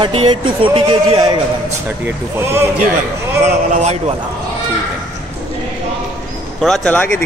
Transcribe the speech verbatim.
Thirty eight to forty के जी आएगा भाई। थर्टी एट टू फोर्टी के जी बड़ा वाला वाइट वाला। ठीक है, थोड़ा चला के